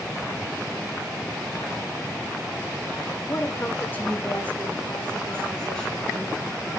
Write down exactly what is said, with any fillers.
What a comfort to be blessed with such a well-positioned community.